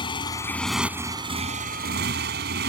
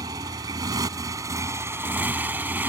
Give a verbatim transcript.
(no speech)